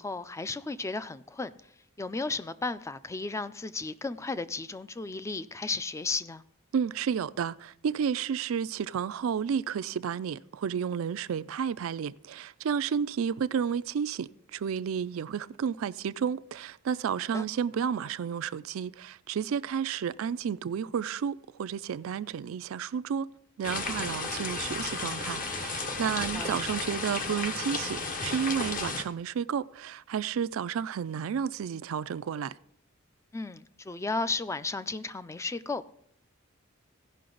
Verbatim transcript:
后还是会觉得很困，有没有什么办法可以让自己更快的集中注意力，开始学习呢？嗯，是有的。你可以试试起床后立刻洗把脸，或者用冷水拍一拍脸，这样身体会更容易清醒，注意力也会很更快集中。那早好的，上先不要马上用手机，直接开始安静读一会儿书，或者简单整理一下书桌，能让大脑进入学习状态。那你早上觉得不容易清醒，是因为晚上没睡够，还是早上很难让自己调整过来？嗯，主要是晚上经常没睡够。